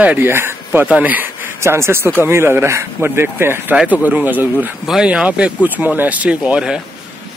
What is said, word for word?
Idea है, पता नहीं, चांसेस तो कम ही लग रहा है, बट देखते हैं, ट्राई तो करूंगा जरूर। भाई यहाँ पे कुछ मोनेस्ट्री और है